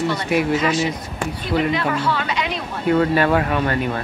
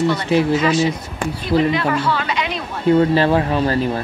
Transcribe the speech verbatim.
mistake. Vision is peaceful and calm. He would never harm anyone.